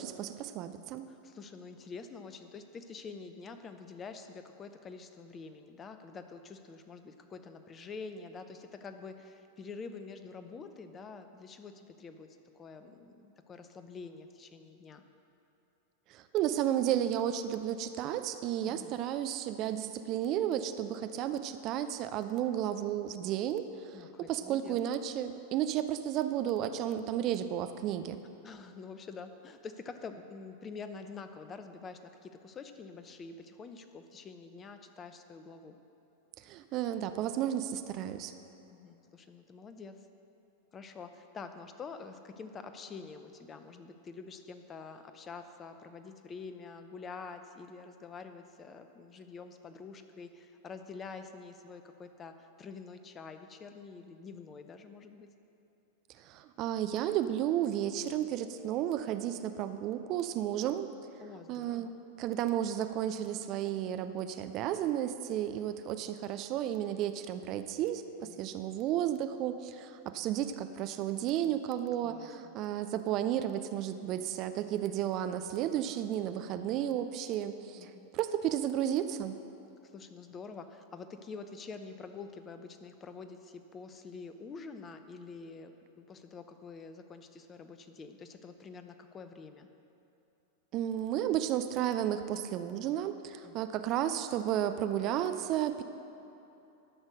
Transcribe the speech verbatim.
способ расслабиться. Слушай, ну интересно очень. То есть ты в течение дня прям выделяешь себе какое-то количество времени, да, когда ты вот чувствуешь, может быть, какое-то напряжение, да, то есть это как бы перерывы между работой, да, для чего тебе требуется такое, м, такое расслабление в течение дня? Ну, на самом деле я очень люблю читать, и я Мгм. стараюсь себя дисциплинировать, чтобы хотя бы читать одну главу в день, Ну, ну, какая ты поскольку молодец. иначе, иначе я просто забуду, о чем там речь была в книге. Ну, вообще, да. То есть ты как-то м, примерно одинаково, да, разбиваешь на какие-то кусочки небольшие и потихонечку в течение дня читаешь свою главу. Э, Да, по возможности стараюсь. Мгм. Слушай, ну ты молодец. Хорошо. Так, ну а что э, с каким-то общением у тебя? Может быть, ты любишь с кем-то общаться, проводить время, гулять или разговаривать э, м, живьем с подружкой, разделяя с ней свой какой-то травяной чай вечерний или дневной даже, может быть? А, Я люблю вечером перед сном выходить на прогулку с мужем, О, а, здорово. когда мы уже закончили свои рабочие обязанности. И вот очень хорошо именно вечером пройтись по свежему воздуху, обсудить, как прошел день у кого, Классно. а, запланировать, может быть, а, какие-то дела на следующие дни, на выходные общие. Мгм. Просто перезагрузиться. Слушай, ну здорово. А вот такие вот вечерние прогулки, вы обычно их проводите после ужина или после того, как вы закончите свой рабочий день? То есть это вот примерно какое время? М, Мы обычно устраиваем их после ужина, а, Мгм. как раз чтобы прогуляться,